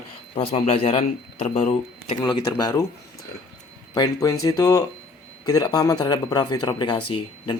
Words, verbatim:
proses pembelajaran terbaru, teknologi terbaru. Pain points itu ketidakpahaman terhadap beberapa fitur aplikasi dan